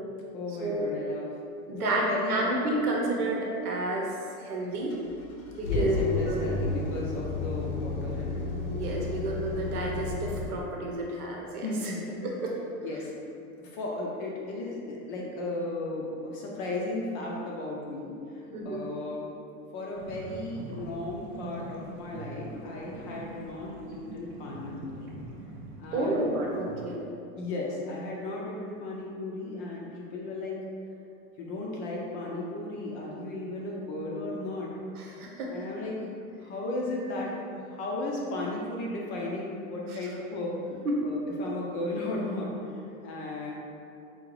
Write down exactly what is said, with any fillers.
Oh my god, I So love. that can it be considered as healthy? Yes, Because it is uh, healthy because of the water in it. yes, because of the digestive properties it has. Yes. Yes, for uh, it, it is uh, like a, a surprising fact about me. Mhm. Uh, for a very long part of my life, I had not eaten pani puri, Oh my and god. Okay. yes, I had not eaten pani puri, and people were like, "You don't like pani puri? Are you even a girl or not?" And I'm like, how is it that how is pani puri defining what kind of a uh, if I'm a girl or not? Uh,